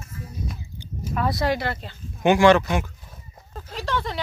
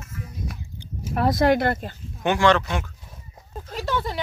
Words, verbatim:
आ side रख फूंक मारो फूंक।